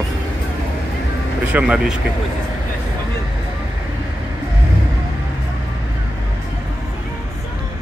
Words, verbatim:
Причем наличкой.